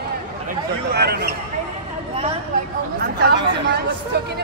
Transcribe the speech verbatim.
You, I don't know. Well, like almost optimized.